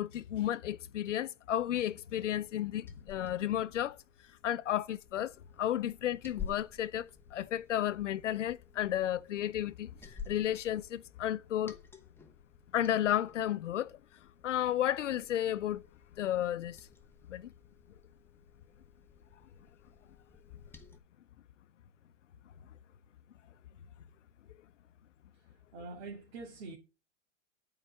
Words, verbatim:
the woman experience, how we experience in the uh, remote jobs and office works, how differently work setups affect our mental health and uh, creativity, relationships, and toll and a long-term growth. Uh, what you will say about uh, this, buddy? Uh, I guess